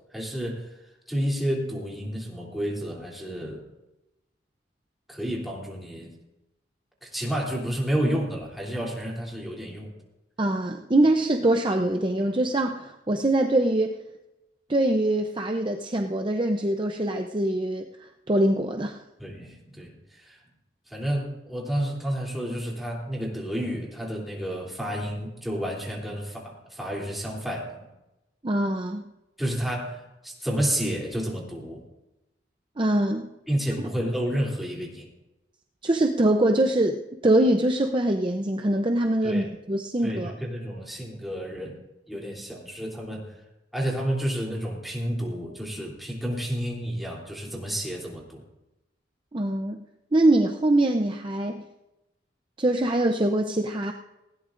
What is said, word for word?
还是就一些读音什么规则，还是可以帮助你，起码就不是没有用的了，还是要承认它是有点用的。呃，应该是多少有一点用。就像我现在对于对于法语的浅薄的认知，都是来自于多邻国的。对对，反正我当时刚才说的就是它那个德语，它的那个发音就完全跟法法语是相反的，啊，就是它怎么写就怎么读，嗯，并且不会漏任何一个音。就是德国，就是德语，就是会很严谨，可能跟他们的民对族性对，就格。跟那种性格人有点像，就是他们，而且他们就是那种拼读，就是拼跟拼音一样，就是怎么写怎么读。嗯，那你后面你还就是还有学过其他？